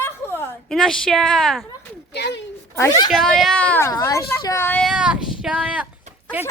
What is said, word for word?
İn aşağı. Aşağıya, aşağıya, aşağıya.